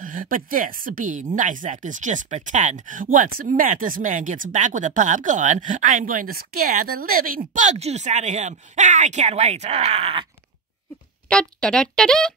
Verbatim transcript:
But this, being nice act, is just pretend. Once Mantis Man gets back with the popcorn, I'm going to scare the living bug juice out of him. I can't wait. Ah! Da, da, da, da, da.